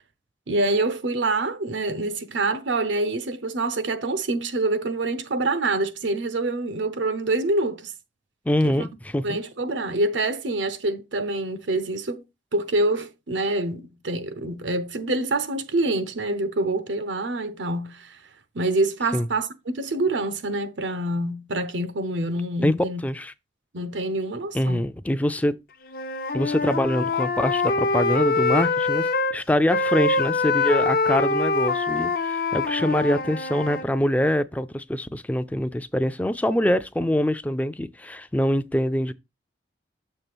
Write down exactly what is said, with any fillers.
E aí eu fui lá, né, nesse cara, pra olhar isso, ele falou assim, nossa, aqui é tão simples de resolver que eu não vou nem te cobrar nada. Tipo assim, ele resolveu o meu problema em dois minutos. Ele falou, Uhum. não vou nem te cobrar. E até assim, acho que ele também fez isso porque eu, né, tenho, é, fidelização de cliente, né? Viu que eu voltei lá e tal. Mas isso faz, Sim. passa muita segurança, né, pra, pra quem como eu não, É não tem, importante. não tem nenhuma noção. Uhum. E você, você trabalhando com a parte da propaganda, do marketing, né, estaria à frente, né? Seria a cara do negócio. E é o que chamaria a atenção, né, para a mulher, para outras pessoas que não têm muita experiência, não só mulheres, como homens também que não entendem de